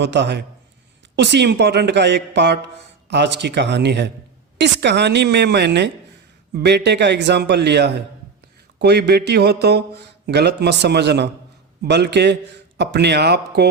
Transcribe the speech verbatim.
होता है, उसी इम्पोर्टेंट का एक पार्ट आज की कहानी है। इस कहानी में मैंने बेटे का एग्जाम्पल लिया है। कोई बेटी हो तो गलत मत समझना, बल्कि अपने आप को